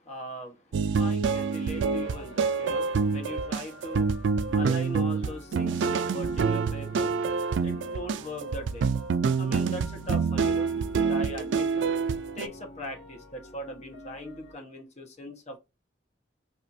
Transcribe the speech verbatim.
Uh, I can relate to you on this, you know, when you try to align all those things in a particular paper, it won't work that way. I mean, that's a tough one, you know, and I admit that. It takes a practice. That's what I've been trying to convince you since a